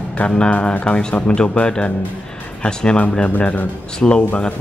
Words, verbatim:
karena kami sempat mencoba dan hasilnya memang benar-benar slow banget.